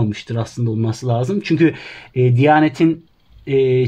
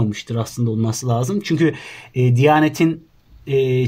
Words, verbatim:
aslında olması lazım. Çünkü e, Diyanet'in e,